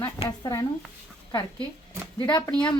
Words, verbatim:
ਇਸ ਤਰ੍ਹਾਂ ਇਹਨੂੰ ਕਰਕੇ ਜਿਹੜਾ ਆਪਣੀਆਂ